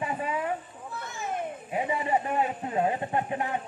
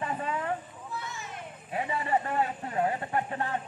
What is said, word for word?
Tas eh. Ada ada dua itu ya, tepat kena